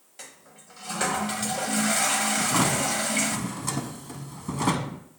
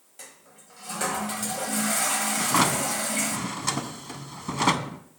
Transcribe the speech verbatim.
(no speech)